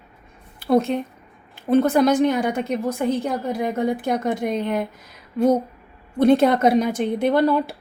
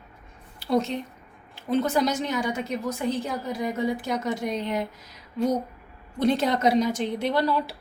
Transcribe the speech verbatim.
Okay. उनको समझ नहीं आ रहा था कि वो सही क्या कर रहे हैं, गलत क्या कर रहे हैं, वो उन्हें क्या करना चाहिए। दे वर नॉट